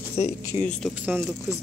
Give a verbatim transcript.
iki yüz doksan dokuz